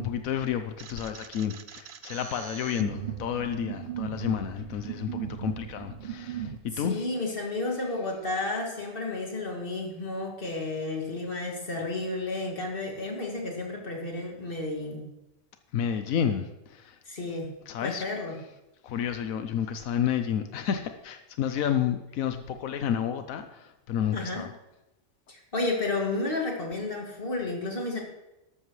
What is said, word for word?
un poquito de frío porque tú sabes, aquí se la pasa lloviendo todo el día, toda la semana, entonces es un poquito complicado. ¿Y tú? Sí, mis amigos de Bogotá siempre me dicen lo mismo, que el clima es terrible. En cambio, ellos me dicen que siempre prefieren Medellín. Medellín, Sí, puedes ¿sabes? creerlo. Curioso, yo, yo nunca he estado en Medellín. Es una ciudad, digamos, un poco lejana a Bogotá, pero nunca he estado. Ajá. Oye, pero a mí me la recomiendan full, incluso mis